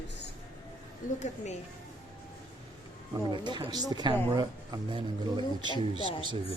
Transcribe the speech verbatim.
Look at me. I'm no, going to catch the camera there. and then I'm going to let you choose, Cecilia.